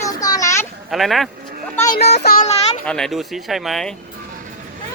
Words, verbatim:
โนซอรัสอะไรนะไดโนซอรัสอันไหนดูซิใช่ไหม